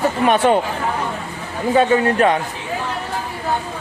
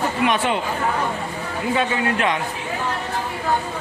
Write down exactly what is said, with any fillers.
Pumasok. Anong gagawin niyo dyan?